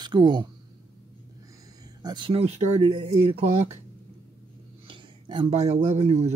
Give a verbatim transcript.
school. That snow started at eight o'clock, and by eleven it was